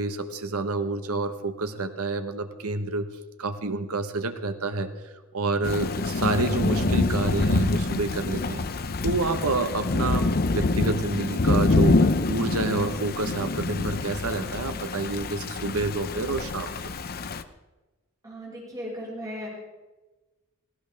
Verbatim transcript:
पे सबसे ज़्यादा ऊर्जा और फ़ोकस रहता है मतलब केंद्र काफ़ी उनका सजग रहता है और सारे जो मुश्किल कार्य हैं वो सुबह कर लेते हैं। तो आप अ, अपना व्यक्तिगत ज़िंदगी का जो ऊर्जा है और फ़ोकस है आपका दिन भर कैसा रहता है? आप बताइए जैसे सुबह, दोपहर और शाम का? अ, देखिए अगर मैं